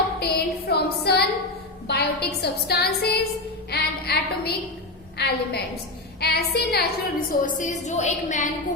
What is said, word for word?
obtained from sun, biotic substances and atomic elements. ऐसे natural resources जो एक man को